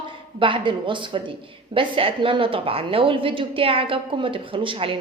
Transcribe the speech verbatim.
بعد الوصفة دي. بس اتمنى طبعا لو الفيديو بتاعي عجبكم ما تبخلوش علينا